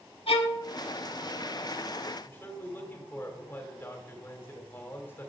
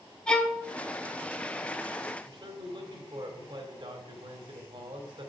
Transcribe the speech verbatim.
certainly looking for it with like the Doctor Lincoln and Paul and stuff